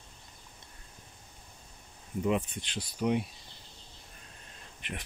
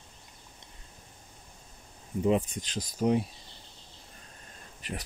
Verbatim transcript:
двадцать шестой. Сейчас